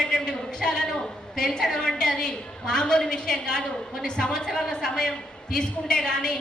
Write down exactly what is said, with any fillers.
వృక్షాలను పెంచడం అంటే అది మామూలు విషయం కాదు. కొన్ని సంవత్సరాల సమయం తీసుకుంటే గానీ